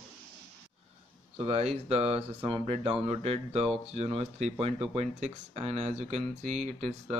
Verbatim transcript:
So guys, the system update downloaded the Oxygen O S three point two point six, and as you can see, it is uh,